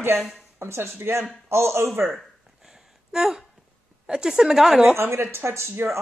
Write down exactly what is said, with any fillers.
Again. I'm gonna touch it again. All over. No. Just said McGonagall. I'm gonna, I'm gonna touch your